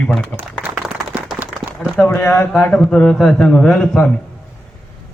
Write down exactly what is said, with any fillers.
வணக்கம். அடுத்தபடியாக காட்டுப்புத்தூர் விவசாய சங்கம் வேலுசாமி.